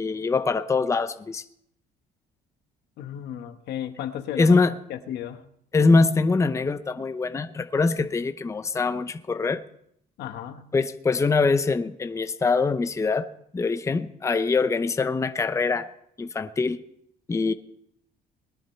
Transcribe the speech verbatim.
y iba para todos lados en bici. Mm, ok, ¿cuántas ciudades Es más, que has ido? es más, tengo una anécdota muy buena. ¿Recuerdas que te dije que me gustaba mucho correr? Ajá. Pues, pues una vez en, en mi estado, en mi ciudad de origen, ahí organizaron una carrera infantil y